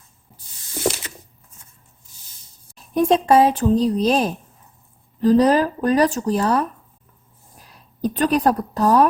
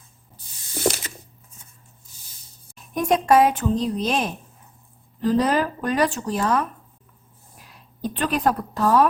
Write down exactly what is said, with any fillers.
흰 색깔 종이 위에 눈을 올려주고요. 이쪽에서부터